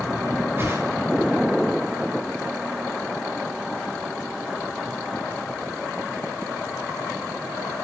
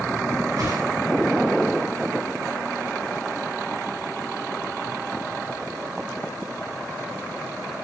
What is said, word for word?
(no speech)